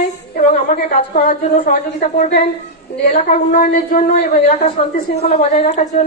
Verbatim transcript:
এবং আমাকে কাজ করার জন্য সহযোগিতা করবেন এলাকার উন্নয়নের জন্য এবং এলাকার শান্তি শৃঙ্খলা বজায় রাখার জন্য।